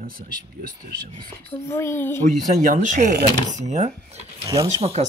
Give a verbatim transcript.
Ben sana şimdi göstereceğim. Oy, sen yanlış öğrenmişsin ya. Yanlış makas.